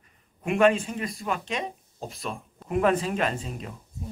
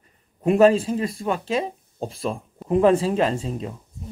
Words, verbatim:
공간이 생길 수밖에 없어. 공간 생겨 안 생겨?